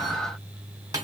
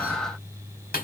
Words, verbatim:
(no speech)